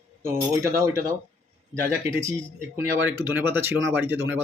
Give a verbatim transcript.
তো ওইটা দাও ওইটা দাও, যা যা কেটেছি। এক্ষুনি আবার একটু ধনেপাতা ছিল না বাড়িতে, ধনেপাতা